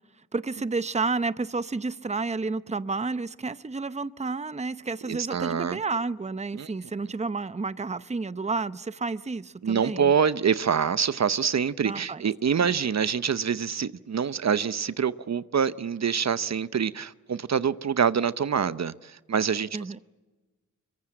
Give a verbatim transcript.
Porque se deixar, né, a pessoa se distrai ali no trabalho, esquece de levantar, né, esquece às vezes até de beber Exato. água, né, enfim, se não Uhum. tiver uma uma garrafinha do lado, você faz isso Não também? pode e faço, faço sempre. Ah, faz. I imagina, a gente às vezes se não a gente se preocupa em deixar sempre o computador plugado na tomada, mas a gente não se Aham.